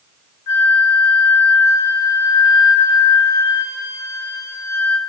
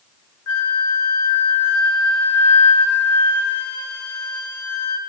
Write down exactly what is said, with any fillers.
(no speech)